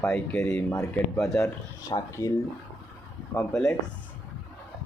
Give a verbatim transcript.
পাইকারি মার্কেট বাজার শাকিল কমপ্লেক্স